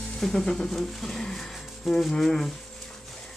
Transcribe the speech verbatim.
Угу.